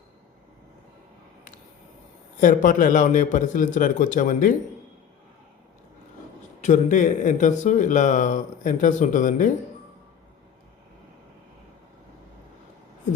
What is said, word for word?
ఏర్పాట్లు ఎలా ఉన్నాయో పరిశీలించడానికి వచ్చామండి. చూడండి, ఎంట్రన్స్ ఇలా ఎంట్రన్స్ ఉంటుందండి.